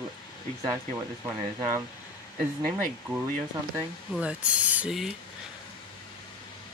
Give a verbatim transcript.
exactly what this one is. Um, is his name like Ghoulie or something? Let's see.